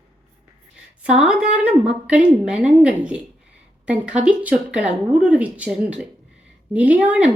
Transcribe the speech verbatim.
சாதாரண மக்களின் மனங்களிலே தன் கவிச் சொற்களால் ஊடுருவிச் சென்று நிலையான